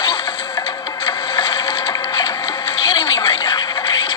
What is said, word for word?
Kidding me right now.